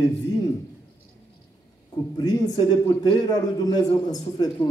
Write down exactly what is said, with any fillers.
devin cuprinse de puterea lui Dumnezeu în sufletul